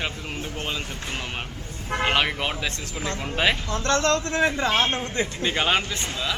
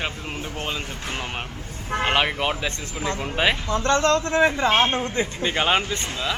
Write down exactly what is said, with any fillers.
ముందుకు పోవాలని చెప్తున్నామా. అలాగే గాడ్ బ్లెస్సింగ్స్ కూడా నీకు ఉంటాయి. నీకు ఎలా అనిపిస్తుందా?